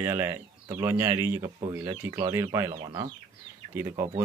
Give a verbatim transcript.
giờ lại tập lo nhai đi cái bưởi là thì có thể bay lòng mà nó thì được có